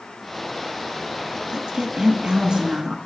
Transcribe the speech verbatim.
Let's get ten thousand on